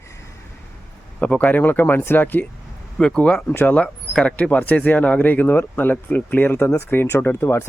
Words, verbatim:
അപ്പോൾ കാര്യങ്ങളൊക്കെ മനസ്സിലാക്കി വെക്കുക. ഇൻഷാ അല്ലാഹ് കറക്റ്റ് പർച്ചേസ് ചെയ്യാൻ ആഗ്രഹിക്കുന്നവർ നല്ല ക്ലിയറിൽ തന്നെ സ്ക്രീൻഷോട്ട് എടുത്ത് വാട്സാപ്പ്